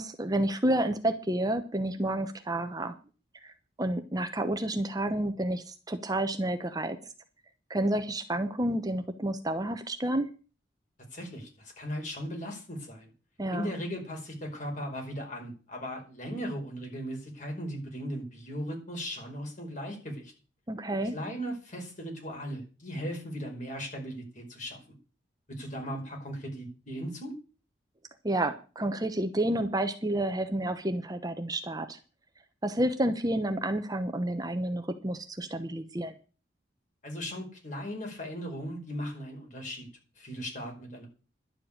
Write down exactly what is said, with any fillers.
Wenn ich früher ins Bett gehe, bin ich morgens klarer und nach chaotischen Tagen bin ich s total schnell gereizt. Können solche Schwankungen den Rhythmus dauerhaft stören? Tatsächlich, das kann halt schon belastend sein. In Ja, der Regel passt sich der Körper aber wieder an, aber längere Unregelmäßigkeiten, die bringen den Biorhythmus schon aus dem Gleichgewicht. okay. Kleine, feste Rituale, die helfen wieder mehr Stabilität zu schaffen. Willst du da mal ein paar konkrete Ideen zu? Ja, konkrete Ideen und Beispiele helfen mir auf jeden Fall bei dem Start. Was hilft denn vielen am Anfang, um den eigenen Rhythmus zu stabilisieren? Also schon kleine Veränderungen, die machen einen Unterschied. Viele starten mit einer